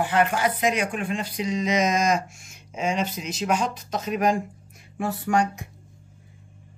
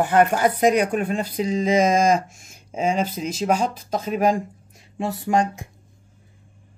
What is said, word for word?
حركات سريعة كله في نفس ال نفس الاشي. بحط تقريبا نص مج